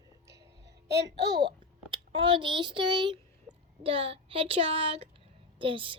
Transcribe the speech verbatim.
And oh, all these three, the hedgehog, this